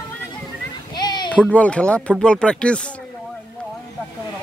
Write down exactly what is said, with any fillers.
football खेला football practice